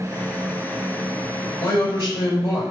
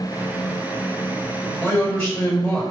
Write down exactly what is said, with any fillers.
Maior gosto da Embora.